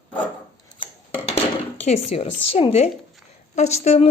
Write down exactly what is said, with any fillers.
kesiyoruz. Şimdi açtığımız